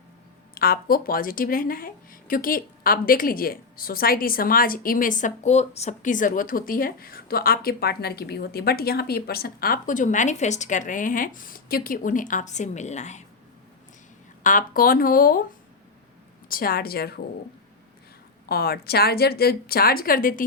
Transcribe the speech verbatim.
आपको पॉजिटिव रहना है, क्योंकि आप देख लीजिए सोसाइटी, समाज, इमेज, सबको सबकी ज़रूरत होती है, तो आपके पार्टनर की भी होती है। बट यहाँ पे ये पर्सन आपको जो मैनिफेस्ट कर रहे हैं, क्योंकि उन्हें आपसे मिलना है। आप कौन हो? चार्जर हो, और चार्जर जब चार्ज कर देती